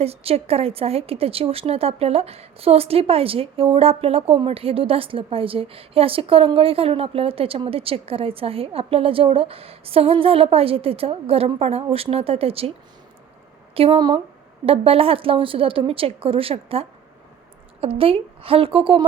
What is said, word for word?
ते चेक करायचं आहे की त्याची उष्णता आपल्याला सोसली पाहिजे, एवढं आपल्याला कोमट हे दूध असलं पाहिजे. हे अशी करंगळी घालून आपल्याला त्याच्यामध्ये चेक करायचं आहे. आपल्याला जेवढं सहन झालं पाहिजे त्याचं गरमपणा, उष्णता त्याची, किंवा मग डब्याला हात लावूनसुद्धा तुम्ही चेक करू शकता. अगदी हलकं कोमट